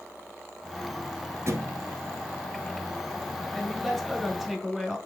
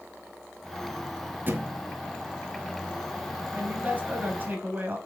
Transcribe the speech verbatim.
Any last other takeaway